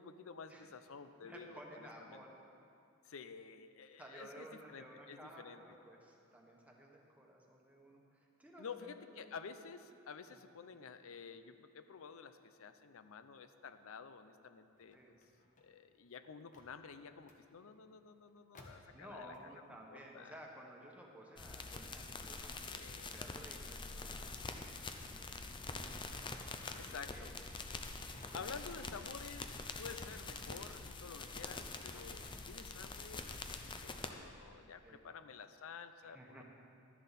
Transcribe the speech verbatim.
un poquito más de sazón, te Le digo, ponen honestamente. amor. Sí, e Salió es de es uno, de diferente, una es caja, diferente. pero pues también salió del corazón de uno. Sí, no, yo No, fíjate siento que a veces a veces se ponen a eh, yo he probado de las que se hacen a mano, es tardado, honestamente, sí. pues, eh, y ya con uno con hambre, y ya como que dices: "No, no, no, no, no, no, no, no, sácala de la No, y caja, por favor". también, o sea, cuando ellos lo ponen a ponen así como un pedazo de Exacto. Hablando de sabores, puede ser mejor, todo lo que quieras, pero ¿tienes hambre? No, ya prepárame la salsa, pon